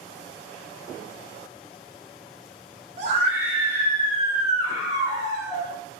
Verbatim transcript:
(no speech)